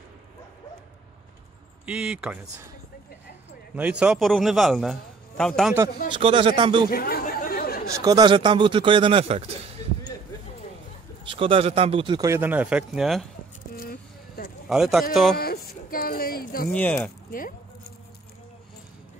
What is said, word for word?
I koniec. No i co? Porównywalne. Tam, tam to, szkoda, że tam był szkoda, że tam był tylko jeden efekt. Szkoda, że tam był tylko jeden efekt, nie? Ale tak to... Nie.